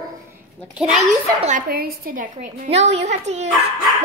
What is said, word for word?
Look, can I use some blackberries to decorate my? No, you have to use